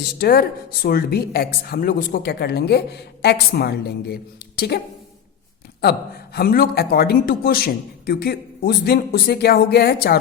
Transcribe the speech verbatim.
Sister sold भी x, हम लोग उसको क्या कर लेंगे, एक्स मान लेंगे। ठीक है, अब हम लोग अकॉर्डिंग टू क्वेश्चन, क्योंकि उस दिन उसे क्या हो गया है, चार